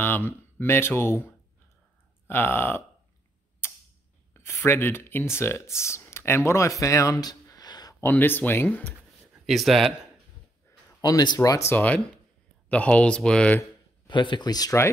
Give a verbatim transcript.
um, metal uh, threaded inserts. And what I found on this wing is that on this right side, the holes were perfectly straight.